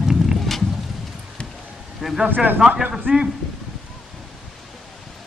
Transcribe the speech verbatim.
Okay, Jessica has not yet received.